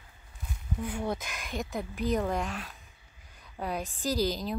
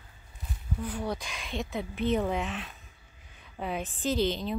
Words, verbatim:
Вот, это белая э, серия.